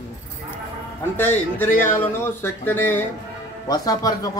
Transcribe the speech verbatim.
అంటే ఇంద్రియాలను శక్తిని వశపరచు